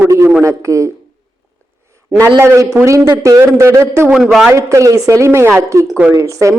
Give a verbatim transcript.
முடியும் உனக்கு. நல்லதை புரிந்து தேர்ந்தெடுத்து உன் வாழ்க்கையை செழுமையாக்கிக்கொள். செம்